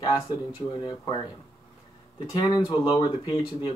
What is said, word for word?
acid into an aquarium. The tannins will lower the pH of the